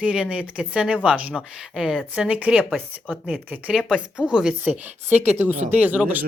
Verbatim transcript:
чотири нитки, це не важно. Це не крепость від нитки. Крепость пуговиці, скільки ти у сюди зробиш